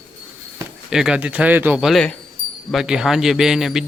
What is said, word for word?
એકાદી થાય તો ભલે, બાકી સાંજે બેને બીજી